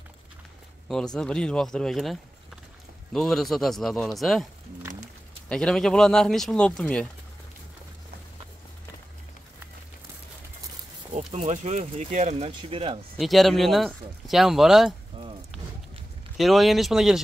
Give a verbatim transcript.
Bo'lsa bir yil vaqtdir akalar. Dollarda sotasizlar, bo'lsa. Akram aka, bular narxi necha puldan optimga? Optimga shu ikki yarim dan tushib beramiz. ikki yarim milliondan kam bor-a? Ha. Terib olgan necha puldan kelishdi?